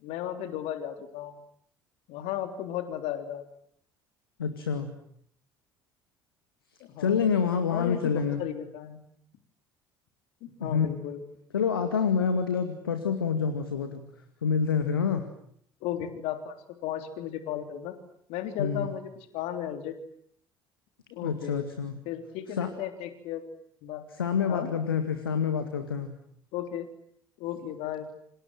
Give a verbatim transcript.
मैं वहाँ पे दो बार जा चुका हूँ। वहाँ आपको बहुत मजा आएगा। अच्छा, चल लेंगे हाँ, वहाँ, वहाँ और भी ऐसी चलेंगे। बहुत सारी जगह है। हाँ हम्म। बिल्कुल। चलो आता हूँ मैं, मतलब परसों पहुँच जाऊँगा सुबह तक, तो मिलते हैं फिर, हाँ। ओके, फिर आप परसों पहुँच के मुझे कॉल करना। मैं भी चलता हूँ, मुझे हम्म। कुछ काम है अर्जेंट। ओके। अच्छा अच्छा। फिर ठीक है, सा मिलते हैं, टेक केयर। बाय। शाम में हाँ। बात करते हैं, फिर शाम में बात करते हैं। ओके। Okay bye.